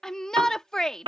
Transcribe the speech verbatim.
I'm not afraid.